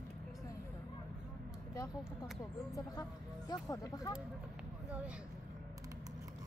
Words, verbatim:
بده خوب بکن خوب. بذار بخواب. یا خورده بخواب.